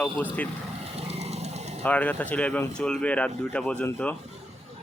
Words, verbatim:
উপস্থিত হওয়ার কথা ছিল এবং চলবে রাত দুইটা পর্যন্ত।